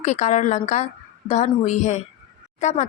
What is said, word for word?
के कारण लंका दहन हुई है। सीता